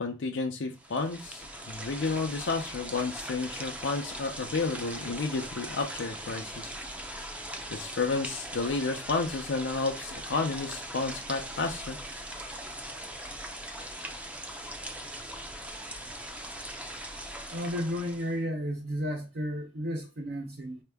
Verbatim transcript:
Contingency funds and regional disaster funds to make sure funds are available immediately after a crisis. This prevents delayed responses and helps economies bounce back faster. Another growing area is disaster risk financing.